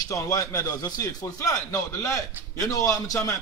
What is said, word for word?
White Meadows, you see it full flight. Now the light, you know what I'm trying to